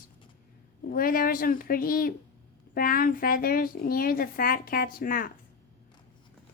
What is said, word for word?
where there were some pretty brown feathers near the fat cat's mouth.